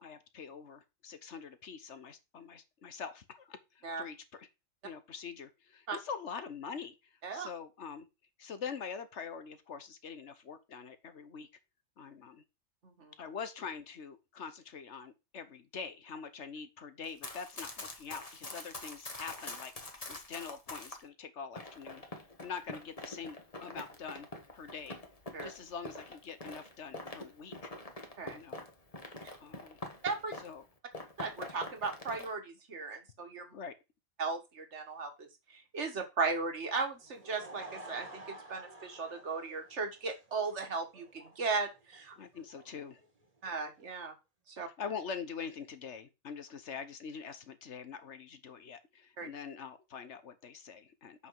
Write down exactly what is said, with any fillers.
I have to pay over six hundred a piece on my on my myself for Yeah. each pr you Yep. know, procedure. Huh. It's a lot of money. Yeah. So, um, so then my other priority, of course, is getting enough work done e every week. I'm, um Mhm. I was trying to concentrate on every day, how much I need per day, but that's not working out because other things happen, like this dental appointment's gonna take all afternoon. I'm not gonna get the same amount done per day, Sure. just as long as I can get enough done per week, you Okay. know? Um, Yeah, but so like I said, we're talking about priorities here, and so your Right. health, your dental health is is a priority. I would suggest, like I said, I think it's beneficial to go to your church, get all the help you can get. I think so too. Uh, yeah. So I won't let let 'em do anything today. I'm just gonna say, "I just need an estimate today. I'm not ready to do it yet." very And then I'll find out what they say, and I'll